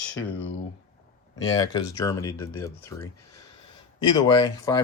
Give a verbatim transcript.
two. Yeah, because Germany did the other three. Either way, five